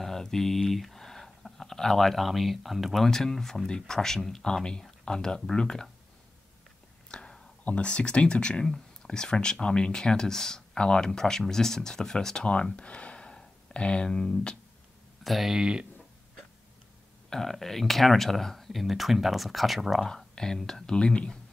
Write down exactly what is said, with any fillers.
uh, the Allied army under Wellington from the Prussian army under Blucher. On the sixteenth of June, this French army encounters Allied and Prussian resistance for the first time, and they uh, encounter each other in the twin battles of Quatre Bras and Ligny.